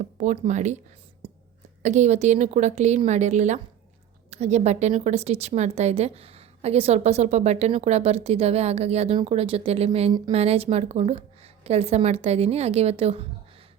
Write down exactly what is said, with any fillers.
Support ಮಾಡಿ. ಹಾಗೆ ಇವತ್ತೇನು ಕೂಡ ಕ್ಲೀನ್ ಮಾಡಿರಲಿಲ್ಲ, ಹಾಗೆ ಬಟ್ಟೆನೂ ಕೂಡ ಸ್ಟಿಚ್ ಮಾಡ್ತಾಯಿದ್ದೆ. ಹಾಗೆ ಸ್ವಲ್ಪ ಸ್ವಲ್ಪ ಬಟ್ಟೆನೂ ಕೂಡ ಬರ್ತಿದ್ದಾವೆ, ಹಾಗಾಗಿ ಅದನ್ನು ಕೂಡ ಜೊತೆಯಲ್ಲಿ ಮ್ಯಾನೇಜ್ ಮಾಡಿಕೊಂಡು ಕೆಲಸ ಮಾಡ್ತಾಯಿದ್ದೀನಿ. ಹಾಗೆ ಇವತ್ತು